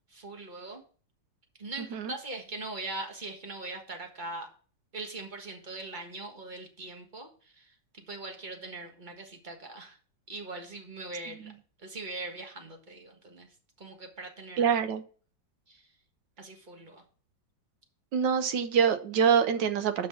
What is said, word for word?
full luego. No importa Ujú. si es que no voy a, si es que no voy a estar acá el cien por ciento del año o del tiempo. Tipo, igual quiero tener una casita acá. Igual si me voy a ir, Sí, si voy a ir viajando, te digo, ¿entendés? Como que para tener claro. algo así full luego. No, sí, yo, yo entiendo esa parte.